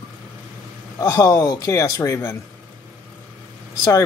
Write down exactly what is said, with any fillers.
Oh, Chaos Raven. Sorry.